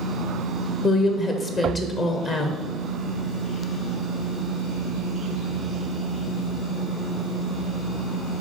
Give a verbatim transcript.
William had spent it all out.